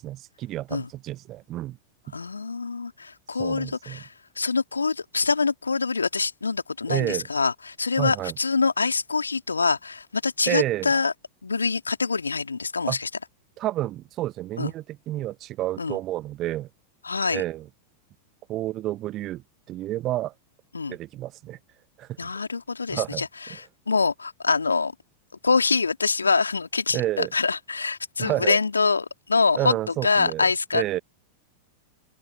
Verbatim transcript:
ですね。スッキリは多分うん。そっちですね。うん。ああ、コそうールド、なんですよ。そのコールド、スタバのコールドブリュー私飲んだことないんですええ、が、それは普はいはい。通のアイスコーヒーとはまた違っええ、た部類、カテゴリーに入るんですかもしあ、かしたら。多分そうですね。メうん、ニュー的には違ううん。と思うので、はい。ええ、コールドブリューって言えばうん。出てきますね。なるほどですね。じゃはあ、もう、あの、コーヒー、私は、あの、ケい。えチだえ、から、普通ブレはい。ンドのホッうん、そうですトかアイね。スか、ええ、